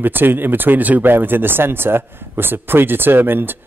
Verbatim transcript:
between in between the two bearings in the centre was a predetermined